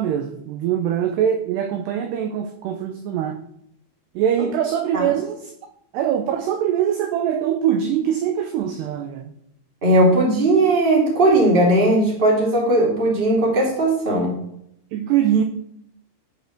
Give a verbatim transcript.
mesmo. O vinho branco, ele acompanha bem com, com frutos do mar. E aí, pra sobremesa, ah. pra sobremesa você pode meter um pudim que sempre funciona, cara. É, o pudim é coringa, né? A gente pode usar o pudim em qualquer situação. E coringa.